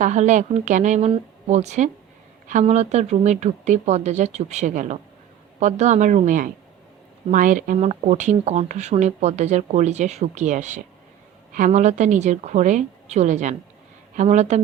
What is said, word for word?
তাহলে এখন কেন এমন বলছে? হেমলতার রুমে ঢুকতেই পদ্মজা চুপসে গেল। পদ্ম, আমার রুমে আয়। মায়ের এমন কঠিন কণ্ঠ শুনে পদ্মজার কলিজা শুকিয়ে আসে। হেমলতা নিজের ঘরে চলে যান। হেমলতা